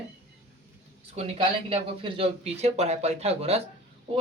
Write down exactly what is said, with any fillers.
इसको निकालने के लिए आपको फिर जो पीछे पढ़ा है पाइथागोरस